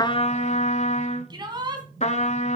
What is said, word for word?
Get off!